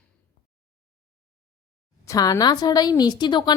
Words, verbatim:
ছানা ছাড়াই মিষ্টি দোকান